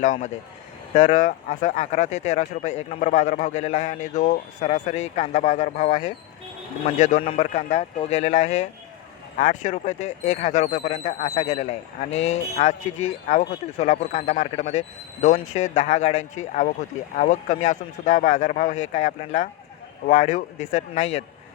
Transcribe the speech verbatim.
लिलावामध्ये. तर असं अकरा ते तेराशे रुपये एक नंबर बाजारभाव गेलेला आहे. आणि जो सरासरी कांदा बाजारभाव आहे म्हणजे दोन नंबर कांदा तो गेलेला आहे आठशे रुपये ते एक हजार रुपयेपर्यंत असा गेलेला आहे. आणि आजची जी आवक होती सोलापूर कांदा मार्केटमध्ये दोनशे दहा गाड्यांची आवक होती. आवक कमी असूनसुद्धा बाजारभाव हे काय आपल्याला वाढीव दिसत नाही आहेत.